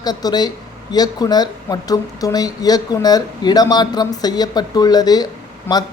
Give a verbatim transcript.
அமலாக்கத்துறை இயக்குனர் மற்றும் துணை இயக்குனர் இடமாற்றம் செய்யப்பட்டுள்ளது.